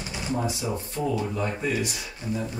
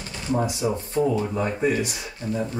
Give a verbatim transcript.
myself forward like this, and that